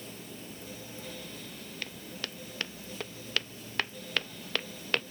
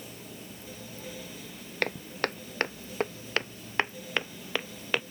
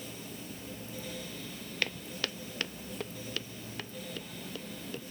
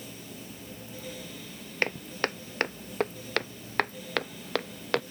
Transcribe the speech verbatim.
(no speech)